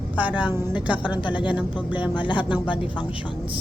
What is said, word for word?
parang nagkakaroon talaga ng problema lahat ng body functions.